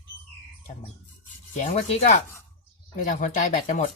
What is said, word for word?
ช่างมันเสียงเมื่อกี้ก็ไม่ต้องสนใจแบตจะหมด